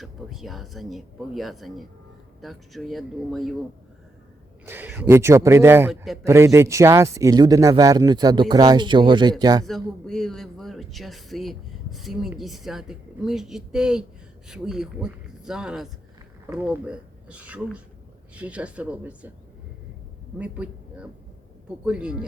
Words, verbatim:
що пов'язані, пов'язані. Так що я думаю... І що, прийде, прийде час, і люди навернуться до кращого загубили, життя. Ми загубили в часи сімдесятих. Ми ж дітей своїх от зараз робимо. Що ж зараз робиться? Ми покоління.